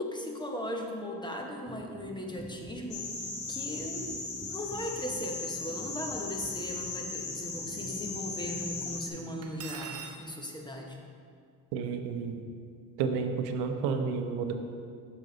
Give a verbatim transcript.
psicológico moldado no imediatismo que não vai crescer a pessoa, ela não vai amadurecer, ela não vai ter, desenvolver, se desenvolver como ser humano no geral, na sociedade. E também, continuando falando em